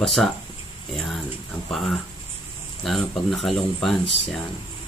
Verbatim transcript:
basa. Yan, ang paa. Lalo pag nakalong pants. Yan.